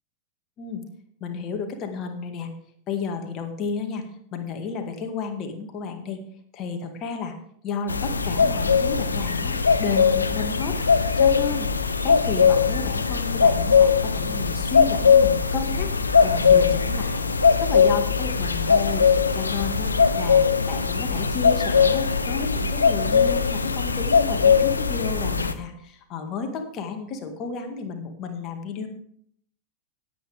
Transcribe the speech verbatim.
Ừm, mình hiểu được cái tình hình này nè. Bây giờ thì đầu tiên á nha, mình nghĩ là về cái quan điểm của bạn đi, thì thật ra là do là tất cả mọi thứ bạn làm á, đều là một mình hết, cho nên cái kỳ vọng với bản thân của bạn á, bạn có thể mình suy nghĩ, mình cân nhắc rồi mình điều chỉnh lại. Tức là do chỉ có một mình thôi, cho nên á là bạn cũng có thể chia sẻ với với những cái người nghe hoặc cái công chúng của mình ở trước cái video rằng là, à, ờ, với tất cả những cái sự cố gắng thì mình một mình làm video